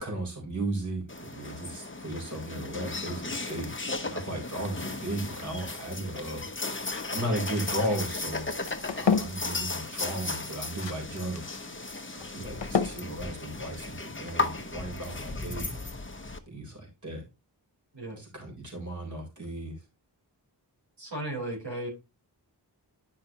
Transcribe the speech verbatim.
cut on some music, just put yourself in a relaxation state. I feel like drawing is big. I don't have it. Uh, I'm not a good drawer, so I'm not drawing, but I do like journals. Like just to relax with my wife, write about my day, things like that. Yeah. Just to kind of get your mind off things. It's funny, like I,